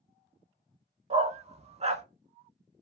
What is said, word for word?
(no speech)